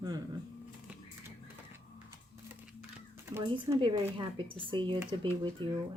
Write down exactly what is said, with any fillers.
Hmm. Well, he's going to be very happy to see you, to be with you.